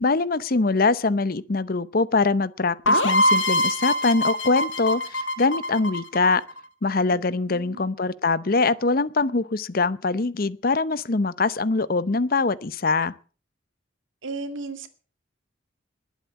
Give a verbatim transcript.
Bali magsimula sa maliit na grupo para mag-practice ng simpleng usapan o kwento gamit ang wika. Mahalaga ring gawing komportable at walang panghuhusgang paligid para mas lumakas ang loob ng bawat isa. Eh, mins